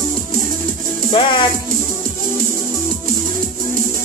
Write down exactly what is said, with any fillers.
Back.